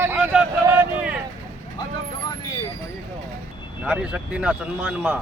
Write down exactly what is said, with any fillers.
નારી શક્તિના સન્માનમાં